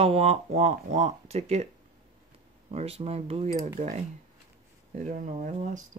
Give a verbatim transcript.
want, want, want ticket. Where's my booyah guy? I don't know. I lost him.